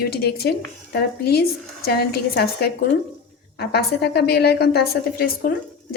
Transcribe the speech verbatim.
ভিডিওটি দেখছেন তারা প্লিজ চ্যানেলটিকে সাবস্ক্রাইব করুন আর পাশে থাকা বেল আইকন তার সাথে প্রেস করুন